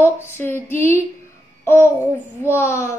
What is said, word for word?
On se dit au revoir.